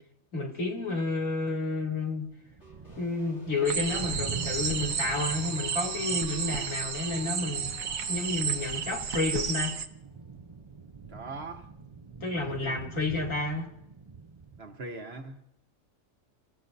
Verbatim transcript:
Mình kiếm, ơ, ừm, dựa trên đó mình rồi mình tự mình tạo hả? Hay mình có cái diễn đàn nào để lên đó mình giống như mình nhận job free được hông ta? Có. Tức là mình làm free cho ta á. Làm free hả?